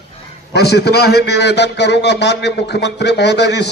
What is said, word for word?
बस इतना ही निवेदन करूंगा माननीय मुख्यमंत्री महोदय जी